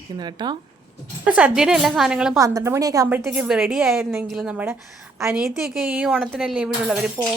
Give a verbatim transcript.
കേട്ടോ. ഇപ്പോൾ സദ്യയുടെ എല്ലാ സാധനങ്ങളും പന്ത്രണ്ട് മണിയൊക്കെ ആകുമ്പോഴത്തേക്ക് റെഡി ആയിരുന്നെങ്കിൽ നമ്മുടെ അനിയത്തിയൊക്കെ ഈ ഓണത്തിനല്ലേ ഇവിടെ ഉള്ളവർ ഇപ്പോൾ